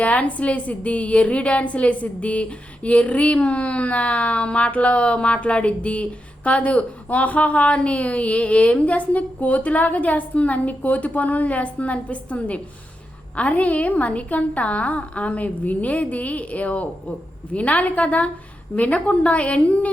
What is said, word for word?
డ్యాన్సులు వేసిద్ది, ఎర్రి డ్యాన్సులు వేసిద్ది, ఎర్రి మాటలు మాట్లాడిద్ది. కాదు ఓహాహా అని ఏం చేస్తుంది, కోతిలాగా చేస్తుంది, అన్ని కోతి పనులు చేస్తుంది అనిపిస్తుంది. అరే మణికంఠ ఆమె వినేది వినాలి కదా, వినకుండా ఎన్ని